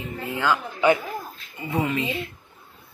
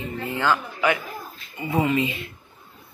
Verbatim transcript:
नेहा और भूमि।